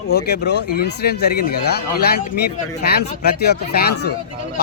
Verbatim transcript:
okay bro, ఈ incident జరిగింది కదా, ఇలాంటి మీ ఫ్యాన్స్ ప్రతి ఒక్క ఫ్యాన్స్